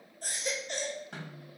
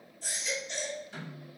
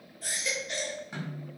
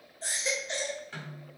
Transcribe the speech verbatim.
(no speech)